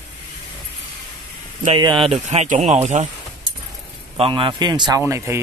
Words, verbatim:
Đây được hai chỗ ngồi thôi. Còn phía sau này thì